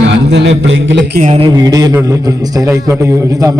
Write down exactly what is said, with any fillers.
ഞാൻ തന്നെ എപ്പോഴെങ്കിലൊക്കെ ഞാൻ വീഡിയോയിലുള്ളൂ, ഇൻസ്റ്റയിലായിക്കോട്ടെ, ഒരു തമ്മിൽ